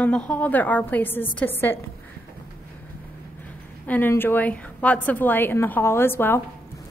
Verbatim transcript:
On the hall there are places to sit and enjoy lots of light in the hall as well.